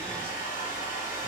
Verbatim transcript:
(no speech)